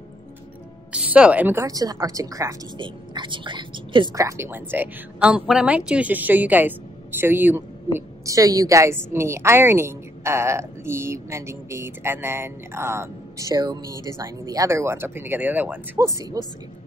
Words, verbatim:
So, in regards to the arts and crafty thing, arts and crafty, because it's Crafty Wednesday. Um, what I might do is just show you guys, show you, show you guys me ironing uh, the mending beads, and then um, show me designing the other ones or putting together the other ones. We'll see, we'll see.